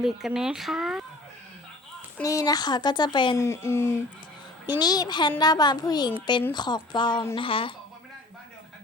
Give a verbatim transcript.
ดึกกันนะคะนี่นะคะก็จะเป็นอืมมินิแพนด้าบานผู้หญิงเป็นของปลอมนะคะ